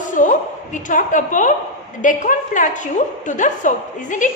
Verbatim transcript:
So we talked about the Deccan Plateau to the south, isn't it?